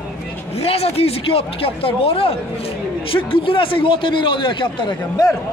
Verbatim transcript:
Razza tizi kaptlar bor. Shu guldirasiga yota beradi kaptar ekan. Bir